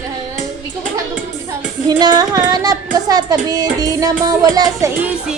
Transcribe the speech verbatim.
Hinahanap ka sa tabi, di na mawala sa isip.